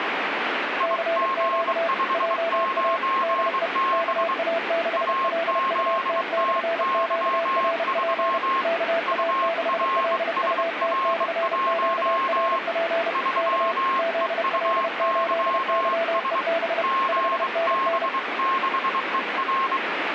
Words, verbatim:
(no speech)